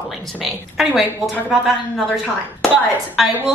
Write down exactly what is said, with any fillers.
to me. Anyway, we'll talk about that in another time. But I will